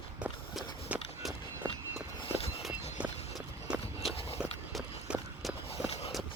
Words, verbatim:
(no speech)